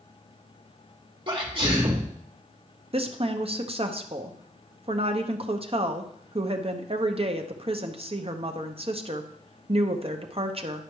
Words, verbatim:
This plan was successful, for not even Clotel, who had been every day at the prison to see her mother and sister, knew of their departure.